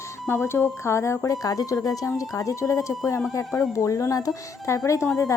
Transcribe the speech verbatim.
মা বলছে ও খাওয়া দাওয়া করে কাজে চলে গেছে। আমি যে কাজে চলে গেছে, কই আমাকে একবারও বললো না তো। তারপরেই তোমাদের